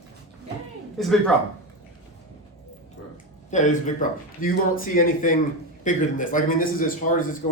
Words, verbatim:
It's a big problem. Yeah, it is a big problem. You won't see anything bigger than this. Like, I mean, this is as hard as it's going.